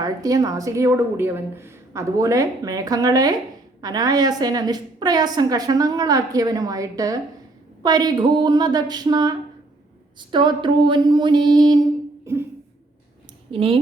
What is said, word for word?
താഴ്ത്തിയ നാസികയോടുകൂടിയവൻ, അതുപോലെ മേഘങ്ങളെ അനായാസേന നിഷ്പ്രയാസം കഷണങ്ങളാക്കിയവനുമായിട്ട് പരിഘൂർന്ന ദക്ഷിണ സ്തോത്രൂൻ മുനീൻ. ഇനി